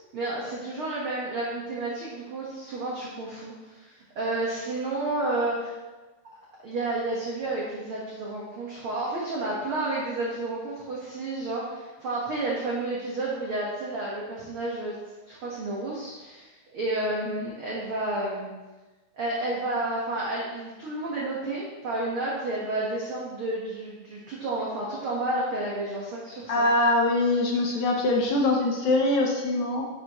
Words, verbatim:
Mais heu, c'est toujours le même la même thématique, du coup, souvent tu confonds. Heu, sinon, heu, il y a il y a celui avec les applis de rencontre, je crois. En fait, il y en a plein avec des applis de rencontre aussi, genre enfin, après, il y a le fameux épisode où il y a, tu sais, la le personnage, heu, je crois que c'est une Rousse et hem, elle va, hem, elle elle va enfin, elle tout le monde est noté par une note et elle va descendre de du du tout en enfin, tout en bas alors qu'elle avait genre cinq sur cinq. Ah oui, je me souviens, puis il y a une chose dans une série aussi, non?